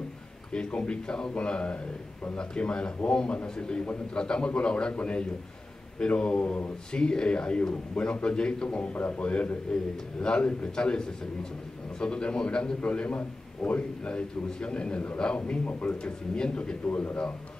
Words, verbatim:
que es complicado con la, con la quema de las bombas, ¿no es cierto? Y bueno, tratamos de colaborar con ellos. Pero sí eh, hay buenos proyectos como para poder eh, darle, prestarle ese servicio. Nosotros tenemos grandes problemas hoy, la distribución en El Dorado mismo, por el crecimiento que tuvo El Dorado.